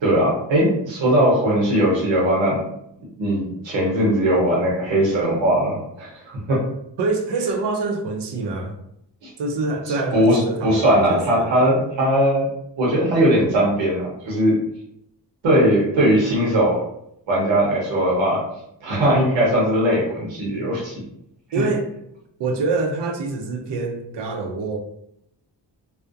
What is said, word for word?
对啊，哎，说到魂系游戏的话，那你前一阵子有玩那个黑神话吗？黑黑神话算是魂系吗？这是这还蛮不值得讨论的一不算啦，件事。他他他，我觉得他有点沾边了，就是对对于新手玩家来说的话，他应该算是类魂系的游戏。因为我觉得它其实是偏 God of War，